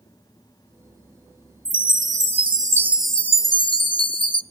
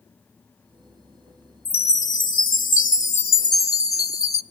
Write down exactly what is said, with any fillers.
(no speech)